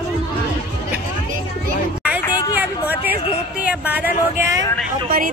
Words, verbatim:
देखिए अभी बहुत तेज धूप थी, अब बादल हो गया है और